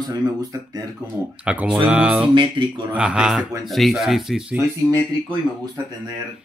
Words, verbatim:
a mí me gusta tener como... Acomodado. Soy muy simétrico, ¿no? Ajá, si te diste cuenta. Sí, o sea, sí, sí, sí. Soy simétrico y me gusta tener